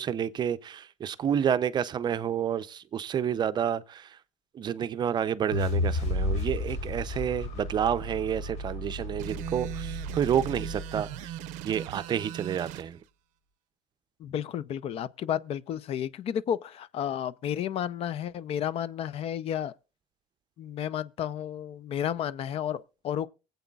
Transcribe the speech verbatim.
से लेके स्कूल जाने का समय हो और स उससे भी ज़्यादा ज़िंदगी में और आगे बढ़ जाने का समय हो। ये एक ऐसे बदलाव हैं, ये ऐसे ट्रांज़िशन हैं जिनको कोई रोक नहीं सकता, ये आते ही चले जाते हैं। बिल्कुल, बिल्कुल, आपकी बात बिल्कुल सही है क्योंकि देखो अ, मेरे मानना है मेरा मानना है या मैं मानता हूँ मेरा मानना है और औरों